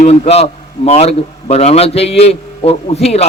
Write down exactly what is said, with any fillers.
जीवन का मार्ग बनाना चाहिए और उसी